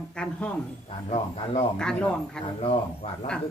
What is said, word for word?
การห้องการร้องการร้องการร้องการร้องวาดร้อง